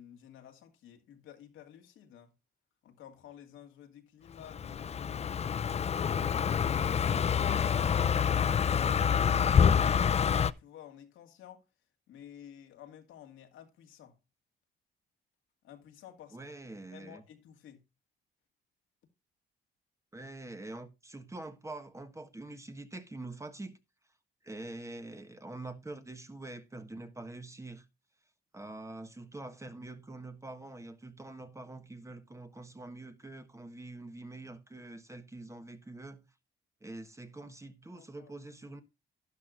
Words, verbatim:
une génération qui est hyper, hyper lucide. On comprend les enjeux du climat. Tu vois, on est conscient, mais en même temps, on est impuissant. Impuissant parce qu'on est vraiment Ouais, étouffé. ouais, et on- surtout on, por- on porte une lucidité qui nous fatigue et on a peur d'échouer, peur de ne pas réussir, euh, surtout à faire mieux que nos parents. Il y a tout le temps nos parents qui veulent qu'on qu'on soit mieux qu'eux, qu'on vive une vie meilleure que celle qu'ils ont vécue eux. Et c'est comme si tout se reposait sur nous.